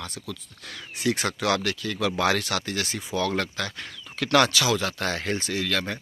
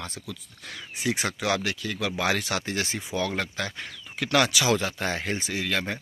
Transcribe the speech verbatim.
वहाँ से कुछ सीख सकते हो आप। देखिए एक बार बारिश आती जैसी फॉग लगता है तो कितना अच्छा हो जाता है हिल्स एरिया में।